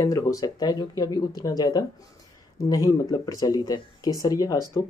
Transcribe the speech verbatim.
केंद्र हो सकता है, जो कि अभी उतना ज़्यादा नहीं मतलब प्रचलित है। केसरिया आज तो